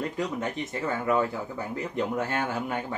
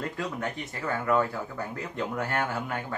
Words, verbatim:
Clip trước mình đã chia sẻ các bạn rồi, rồi các bạn biết áp dụng rồi ha. Là hôm nay các bạn